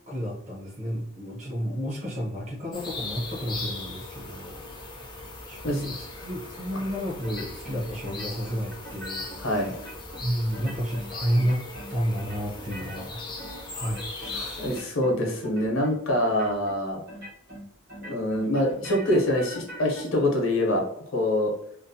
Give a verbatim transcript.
クだったんですね。もうちょっともしかしたら負け方とかもあったかもしれないですけど、そんなに長く好きだった将棋がさせないって、はい、うん、やっぱちょっと大変だったんだなっていうのは、はい、そうですね。なんか、うん、まあショックでしたね。一言で言えばこう